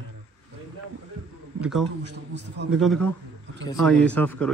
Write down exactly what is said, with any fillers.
दिखाओ दिखाओ दिखाओ हाँ ये साफ करो।